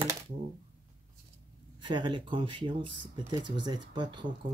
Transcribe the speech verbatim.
pour faire les confiances. Peut-être vous n'êtes pas trop confiants.